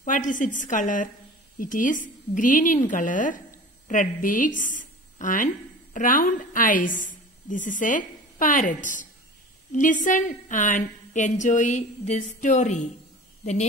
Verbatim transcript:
What is its color? It is green in color, red beaks and round eyes. This is a parrot. Listen and enjoy this story. The name